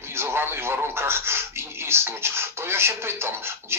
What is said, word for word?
warunkach istnieć. To ja się pytam, gdzie